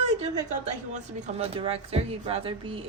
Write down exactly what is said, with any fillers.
I do pick up that he wants to become a director. He'd rather be